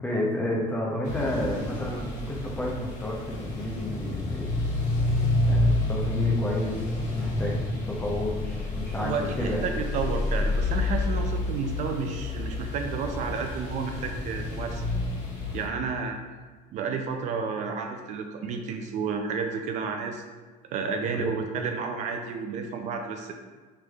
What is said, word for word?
Beh, eh, totalmente è stata questo poi è un short di تصوير كويس محتاج تطور مش هو عارف اكيد كده. محتاج يتطور فعلا، بس انا حاسس ان أنا وصلت لمستوى مش مش محتاج دراسه على قد ما هو محتاج ممارسه. يعني انا بقالي فتره عملت ميتينجز وحاجات زي كده مع ناس آه، اجانب، وبتكلم معاهم عادي وبنفهم بعض، بس